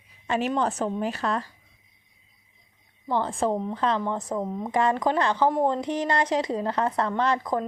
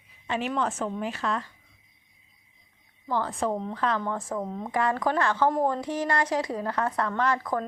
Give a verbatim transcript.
อันนี้เหมาะสมไหมคะเหมาะสมค่ะเหมาะสมการค้นหาข้อมูลที่น่าเชื่อถือนะคะสามารถค้น